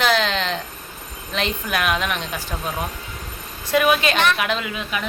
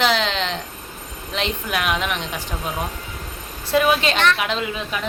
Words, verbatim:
லைஃப்ல தான் நாங்கள் கஷ்டப்படுறோம். சரி, ஓகே, அது கடவுள் கடவுள்